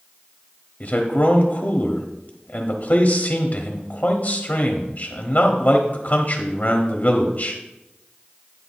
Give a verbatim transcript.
It had grown cooler, and the place seemed to him quite strange and not like the country round the village.